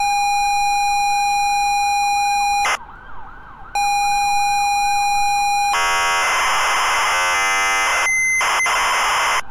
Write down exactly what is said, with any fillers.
(no speech)